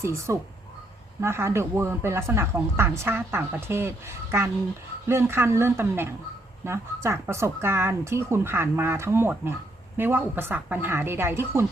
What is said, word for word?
ศรีศุกร์นะคะเดอะเวิร์เป็นลักษณะของต่างชาติต่างประเทศการเลื่อนขั้นเลื่อนตำแหน่งนะจากประสบการณ์ที่คุณผ่านมาทั้งหมดเนี่ยไม่ว่าอุปสรรคปัญหาใดๆที่คุณ